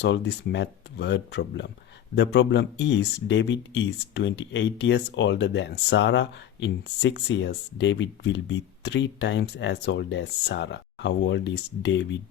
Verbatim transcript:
solve this math word problem. The problem is David is twenty-eight years older than Sarah. In six years, David will be three times as old as Sarah. How old is David